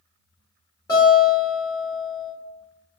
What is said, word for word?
(no speech)